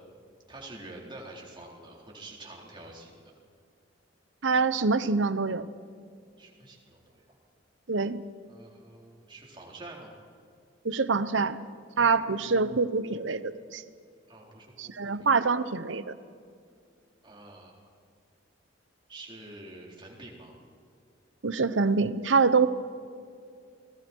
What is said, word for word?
它是圆的还是方的，或者是长条形的？它什么形状都有。什么形状都有？对，呃，是防晒吗？不是防晒，它不是护肤品类的东西，啊，不是护肤是品类。化妆品类的。啊，是粉饼吗？不是粉饼，它的都